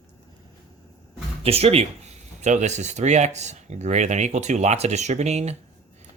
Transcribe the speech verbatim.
Distribute. So this is three x greater than or equal to, lots of distributing.